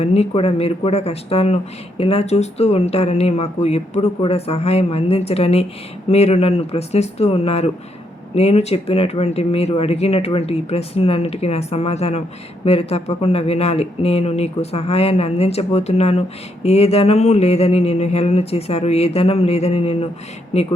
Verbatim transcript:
అన్నీ కూడా మీరు కూడా కష్టాలను ఇలా చూస్తూ ఉంటారని, మాకు ఎప్పుడు కూడా సహాయం అందించరని మీరు నన్ను ప్రశ్నిస్తూ ఉన్నారు. నేను చెప్పినటువంటి మీరు అడిగినటువంటి ఈ ప్రశ్నలన్నిటికీ నా సమాధానం మీరు తప్పకుండా వినాలి. నేను నీకు సహాయాన్ని అందించబోతున్నాను. ఏ ధనము లేదని నిన్ను హేళన చేశారు, ఏ ధనం లేదని నిన్ను నీకు